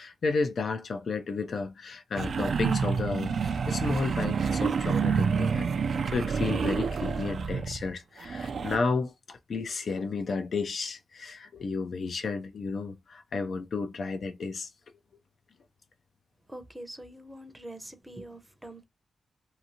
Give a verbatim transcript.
That is dark chocolate with a uh, toppings of the small packets of chocolate in there. So it feels very creamy and textured. Now, please share me the dish you mentioned. You know, I want to try that dish. Okay, so you want recipe of dump